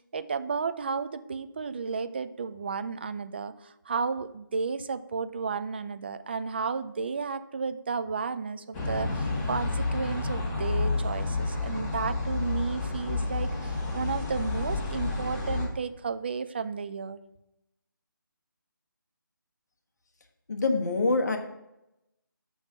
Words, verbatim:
It about how the people related to one another, how they support one another, and how they act with the awareness of the consequence of their choices. And that to me feels like one of the most important takeaway from the year. The more I